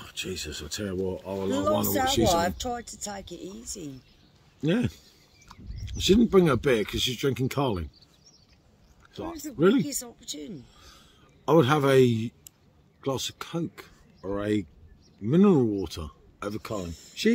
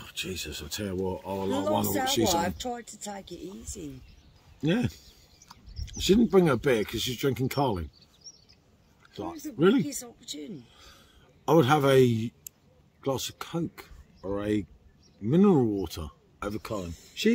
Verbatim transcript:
Oh, Jesus, I tell you what, all well, I wonder what she's on. I've tried to take it easy. Yeah. She didn't bring her beer because she's drinking Carling. So, really? I would have a glass of Coke or a mineral water over Carling. She